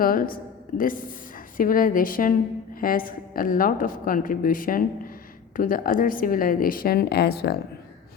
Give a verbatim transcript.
Girls, this civilization has a lot of contribution to the other civilization as well.